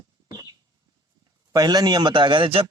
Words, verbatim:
पहला नियम बताया गया था, जब